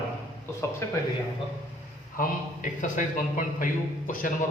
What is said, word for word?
तो सबसे पहले यहाँ पर हम exercise one point five question number